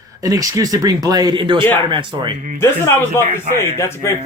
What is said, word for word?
an excuse to bring Blade into a yeah. Spider-Man story. Mm-hmm. This is what I was about to say. That's a great point.